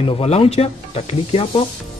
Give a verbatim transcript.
Nova Launcher, uta kliki hapo,